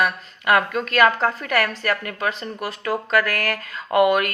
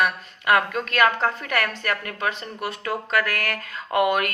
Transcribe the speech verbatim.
आप, क्योंकि आप काफ़ी टाइम से अपने पर्सन को स्टॉक कर रहे हैं और